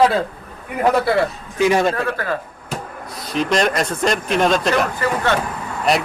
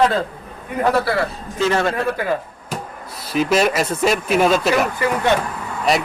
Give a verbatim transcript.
তিন হাজার টাকা তিন হাজার টাকা শিপের এসএস এর তিন হাজার টাকা সেগুন কাঠ